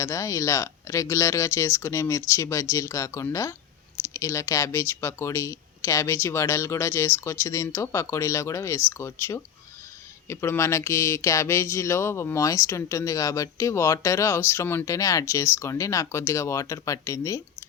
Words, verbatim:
కదా, ఇలా రెగ్యులర్గా చేసుకునే మిర్చి బజ్జీలు కాకుండా ఇలా క్యాబేజీ పకోడీ, క్యాబేజీ వడలు కూడా చేసుకోవచ్చు, దీంతో పకోడీలా కూడా వేసుకోవచ్చు. ఇప్పుడు మనకి క్యాబేజీలో మాయిస్ట్ ఉంటుంది కాబట్టి వాటర్ అవసరం ఉంటేనే యాడ్ చేసుకోండి. నాకు కొద్దిగా వాటర్ పట్టింది.